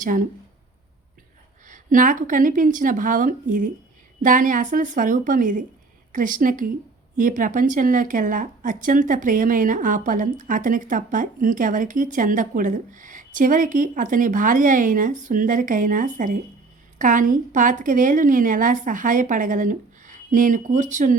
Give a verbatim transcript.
వచ్చాను. నాకు కనిపించిన భావం ఇది. దాని అసలు స్వరూపం ఇది. కృష్ణకి ఈ ప్రపంచంలోకెల్లా అత్యంత ప్రియమైన ఆ పొలం అతనికి తప్ప ఇంకెవరికీ చెందకూడదు. చివరికి అతని భార్య అయిన సుందరికైనా సరే. కానీ పాతిక వేలు నేను ఎలా సహాయపడగలను? నేను కూర్చున్న